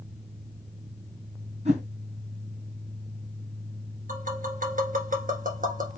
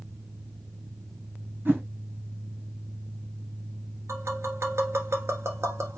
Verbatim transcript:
(no speech)